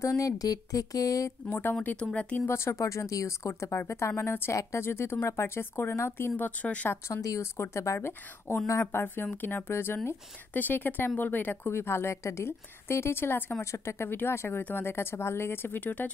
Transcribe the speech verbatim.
পুরাতনের date থেকে মোটামুটি তোমরা তিন বছর পর্যন্ত ইউজ করতে পারবে। তার মানে হচ্ছে একটা যদি তোমরা পারচেস করে নাও তিন বছর স্বাচ্ছন্দ্যে ইউজ করতে পারবে, অন্য আর পারফিউম কেনার প্রয়োজন নেই। তো সেই ক্ষেত্রে আমি বলবো এটা খুবই ভালো একটা ডিল। তো এটাই ছিল আজকে আমার ছোট্ট একটা ভিডিও। আশা করি তোমাদের কাছে ভালো লেগেছে ভিডিওটা।